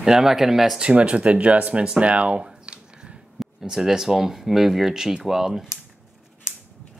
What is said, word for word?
And I'm not gonna mess too much with the adjustments now. And so this will move your cheek weld.